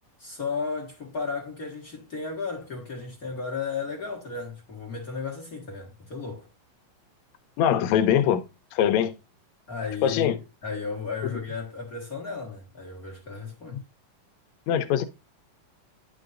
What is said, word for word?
só, tipo, parar com o que a gente tem agora, porque o que a gente tem agora é legal, tá ligado? Tipo, vou meter um negócio assim, tá ligado? Muito louco. Não, tu foi bem, pô. Tu foi bem. Tipo Aí, assim, aí eu, aí eu joguei a, a pressão nela, né? Aí eu vejo que ela responde. não, tipo assim,